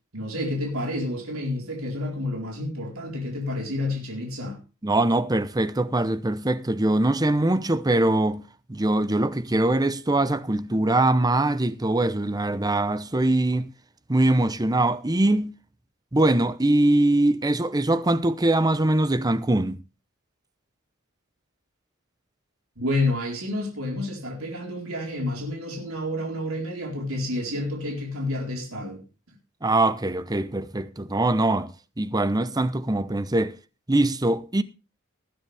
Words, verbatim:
No sé, ¿qué te parece? Vos que me dijiste que eso era como lo más importante, ¿qué te parece ir a Chichén Itzá? No, no, perfecto, parce, perfecto. Yo no sé mucho, pero yo, yo lo que quiero ver es toda esa cultura maya y todo eso. La verdad, estoy muy emocionado. Y bueno, ¿y eso, eso a cuánto queda más o menos de Cancún? Bueno, ahí sí nos podemos estar pegando un viaje de más o menos una hora, una hora y media, porque sí es cierto que hay que cambiar de estado. Ah, ok, ok, perfecto. No, no, igual no es tanto como pensé. Listo.